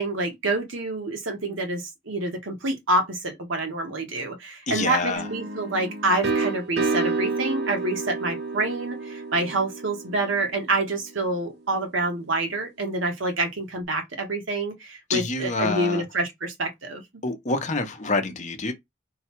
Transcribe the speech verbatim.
like, go do something that is, you know, the complete opposite of what I normally do. And that makes Yeah. me feel like I've kind of reset everything. I've reset my brain, my health feels better, and I just feel all around lighter. And then I feel like I can come back to everything Do with a, you, a new and uh a fresh perspective. w what kind of writing do you do?